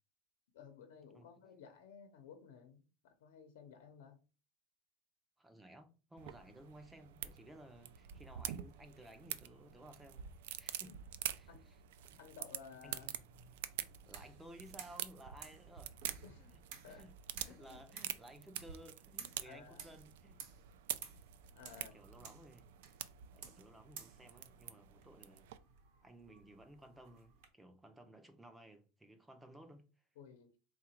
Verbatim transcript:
Ờ, bữa nay cũng có cái giải Hàn Quốc này, bạn có hay xem giải không ta? Hạng giải á? Không, giải tớ không hay xem, tớ chỉ biết là khi nào anh anh tớ đánh thì tớ tớ vào xem. Anh anh cậu là Anh là anh tôi chứ sao, là ai nữa? Là là anh Phước Cơ, người anh à, quốc dân. à, Kiểu lâu lắm rồi, kiểu lâu lắm rồi không xem ấy, nhưng mà mỗi tội là anh mình thì vẫn quan tâm, kiểu quan tâm đã chục năm nay thì cứ quan tâm nốt thôi. ui